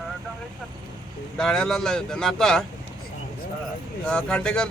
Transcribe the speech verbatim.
डाण्याला नाता खांडेकर